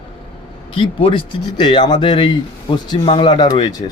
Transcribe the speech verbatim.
কি পরিস্থিতিতে আমাদের এই পশ্চিমবাংলাটা রয়েছে